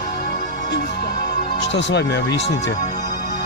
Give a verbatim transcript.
Что с вами, объясните?